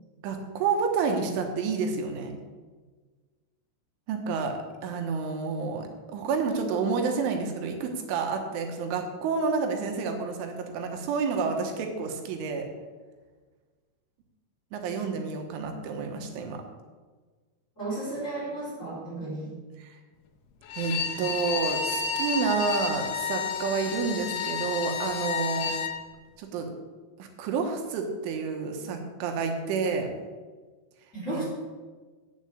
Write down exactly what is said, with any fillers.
学校を舞台にしたっていいですよね。なんか、あのー他にもちょっと思い出せないんですけど、いくつかあって、その学校の中で先生が殺されたとか、なんかそういうのが私結構好きで、なんか読んでみようかなって思いました、今。おすすめありますか特に？えっと、好きな作家はいるんですけど、あの、ちょっと、クロフツっていう作家がいて、え、ロフ